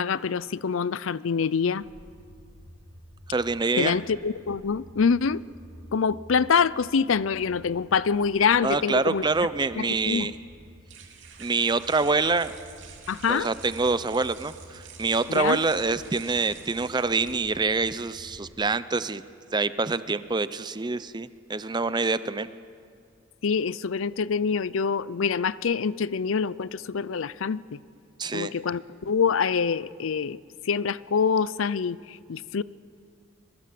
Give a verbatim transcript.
haga, pero así como onda jardinería. ¿Jardinería? ¿No? Uh-huh. Como plantar cositas, ¿no? Yo no tengo un patio muy grande. Ah, tengo claro, claro. Mi, mi, mi otra abuela, Ajá. o sea, tengo dos abuelas, ¿no? Mi otra ¿Ya? abuela es, tiene, tiene un jardín y riega ahí sus, sus plantas y ahí pasa el tiempo. De hecho, sí, sí, es una buena idea también. Sí, es súper entretenido. Yo, mira, más que entretenido, lo encuentro súper relajante. Sí. Como que cuando tú eh, eh, siembras cosas y, y flores,